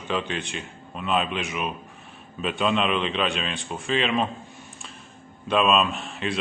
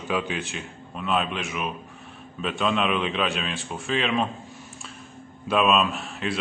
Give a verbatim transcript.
otići u najbližu betonaru ili građevinsku firmu da vam